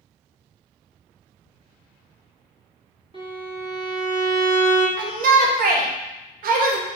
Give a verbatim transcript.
(no speech)